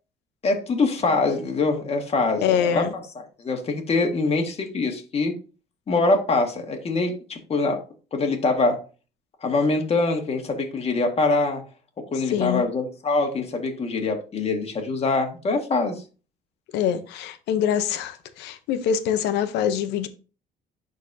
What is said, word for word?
É tudo fase, entendeu? É fase. Vai É, passar, entendeu? Você tem que ter em mente sempre isso, que uma hora passa. É que nem, tipo, na- quando ele estava amamentando, que a gente sabia que um dia ele ia parar, ou quando ele estava sim. usando fralda, que a gente sabia que um dia ele ia, ele ia deixar de usar. Então é fase. É, é engraçado. Me fez pensar na fase de vídeo.